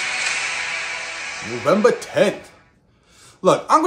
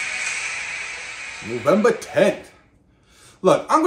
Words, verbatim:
November tenth. Look, I'm